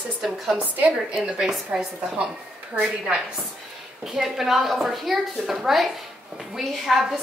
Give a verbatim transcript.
system comes standard in the base price of the home. Pretty nice. Keeping on over here to the right, we have this